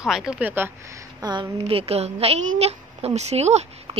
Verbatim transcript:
Hỏi cái việc uh, việc uh, gãy nhá, một xíu rồi.